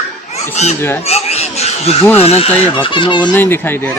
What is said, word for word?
इसमें जो है जो गुण होना चाहिए भक्त में वो नहीं दिखाई दे रहा है।